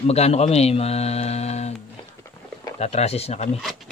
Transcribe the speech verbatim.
magano kami, mag tatrasis na kami.